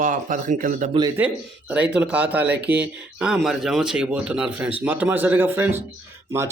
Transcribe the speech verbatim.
పథకం కింద డబ్బులు అయితే రైతుల ఖాతాలకి మరి జమ చేయబోతున్నారు ఫ్రెండ్స్. మొట్టమొదటిసారిగా ఫ్రెండ్స్ మా